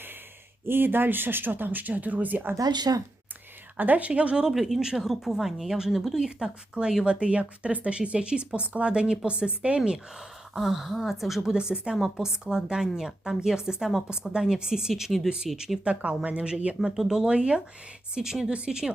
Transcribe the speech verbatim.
І далі, що там ще, друзі? А далі, а далі я вже роблю інше групування. Я вже не буду їх так вклеювати, як в триста шістдесят шість, поскладені по системі. Ага, це вже буде система поскладання. Там є система поскладання всі січні до січнів. Така у мене вже є методологія січні до січнів.